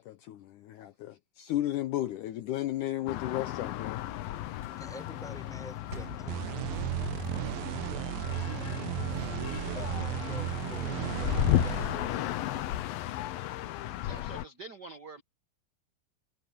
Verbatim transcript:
that too, man. They got the suited and booted. They just blending in with the rest of them, man. And everybody mad at some suckers didn't want to wear